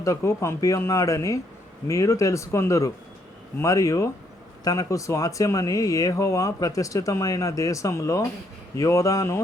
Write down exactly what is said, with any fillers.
వద్దకు పంపియున్నాడని మీరు తెలుసుకొందురు. మరియు తనకు స్వాస్థ్యమని యెహోవా ప్రతిష్ఠితమైన దేశంలో యోదాను